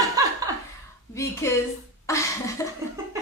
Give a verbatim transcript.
because